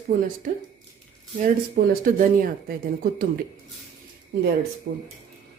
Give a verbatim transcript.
ಸ್ಪೂನಷ್ಟು ಎರಡು ಸ್ಪೂನಷ್ಟು ಧನಿಯಾ ಹಾಕ್ತಾಯಿದ್ದೇನೆ, ಕೊತ್ತಂಬರಿ ಒಂದೆರಡು ಸ್ಪೂನ್,